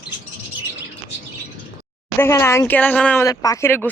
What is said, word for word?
দেখেন আঙ্কেল এখন আমাদের পাখির